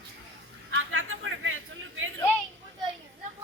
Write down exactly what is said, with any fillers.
சத்தம் போடுறேன் சொல்லு பேதுரு.